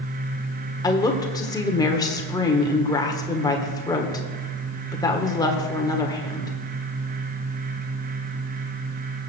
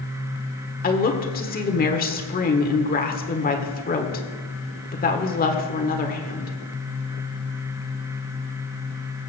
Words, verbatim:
I looked to see the mare spring and grasp him by the throat, but that was left for another hand.